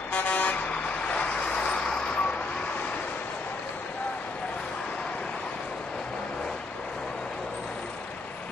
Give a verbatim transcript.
(no speech)